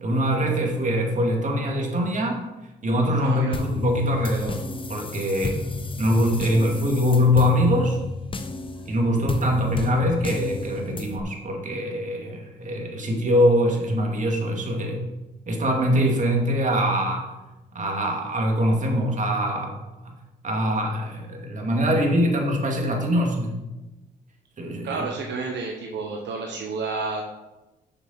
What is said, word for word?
Unas veces fue, fue Letonia y Estonia, y en otros nos movimos un poquito alrededor, porque nos, eh, fue un grupo de amigos y nos gustó tanto la primera vez que, que repetimos, porque eh, el sitio es, es maravilloso, es, eh, es totalmente diferente a, a, a lo que conocemos, a, a la manera de vivir que tienen los países latinos. Claro, básicamente tipo toda la ciudad